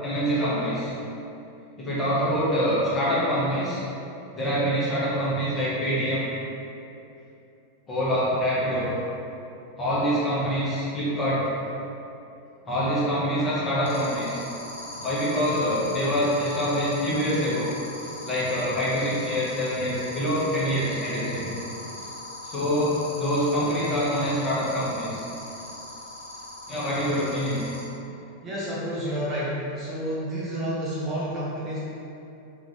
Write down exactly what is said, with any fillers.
M N C companies. If I talk about uh, startup companies, there are many startup companies like Paytm, Ola, Rapido, all these companies, Flipkart, all these companies are startup companies. Why? Because uh, they was established few years ago, like uh, five to six years, seven years, below ten years, I can say. So those companies are known as startup companies. Yeah, what is your opinion? Yes, of course, you are right. So these are all the small companies